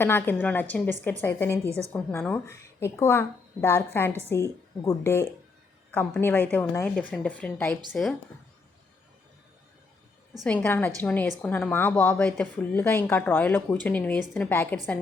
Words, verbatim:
నాకు ఇందులో నచ్చిన బిస్కెట్స్ అయితే నేను తీసేసుకుంటున్నాను. ఎక్కువ డార్క్ ఫ్యాంటసీ, గుడ్ డే కంపెనీవి అయితే ఉన్నాయి, డిఫరెంట్ డిఫరెంట్ టైప్స్. సో ఇంకా నాకు నచ్చినవన్నీ వేసుకున్నాను. మా బాబు అయితే ఫుల్గా ఇంకా ట్రాయ్లో కూర్చొని నేను వేస్తున్న ప్యాకెట్స్ అన్ని